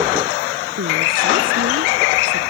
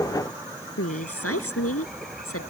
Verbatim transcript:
Yes, that's me, said